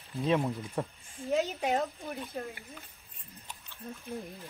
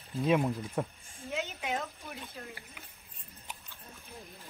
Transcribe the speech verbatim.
ये मग चल ये इथे पुडी शेवळी